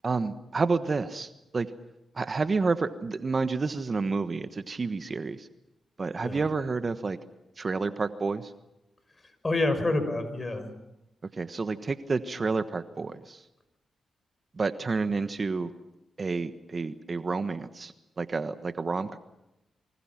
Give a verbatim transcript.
Um, how about this? Like, h- have you heard, for, th- mind you, this isn't a movie, it's a T V series. But have you Yeah. ever heard of like Trailer Park Boys? Oh yeah, I've heard about it. Yeah. Okay, so like take the Trailer Park Boys, but turn it into a a a romance, like a like a rom